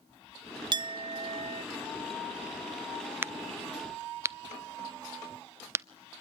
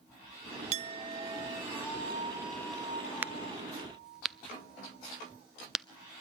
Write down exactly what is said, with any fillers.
(no speech)